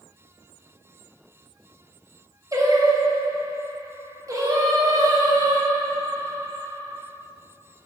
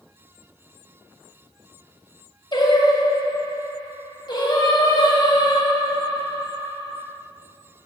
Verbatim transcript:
(no speech)